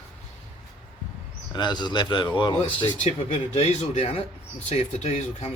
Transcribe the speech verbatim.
And that's just leftover oil well, on the stick. Let's just tip a bit of diesel down it and see if the diesel comes